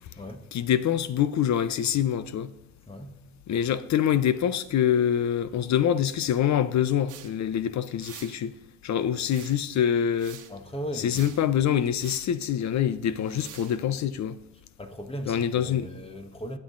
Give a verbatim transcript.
Ouais. qui dépensent beaucoup, genre excessivement, tu vois. Ouais. Mais genre, tellement ils dépensent que on se demande est-ce que c'est vraiment un besoin, les, les dépenses qu'ils effectuent. Genre, ou c'est juste. euh, Après, ouais. c'est c'est même pas un besoin ou une nécessité, tu sais. Il y en a, ils dépensent juste pour dépenser, tu vois. Ah, le problème, Et on c'est est que dans une. euh, le problème,